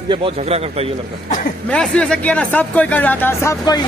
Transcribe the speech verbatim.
ये बहुत झगड़ा करता है ये लड़का। मैं ऐसे किया ना, सब कोई कर रहा था, सब कोई।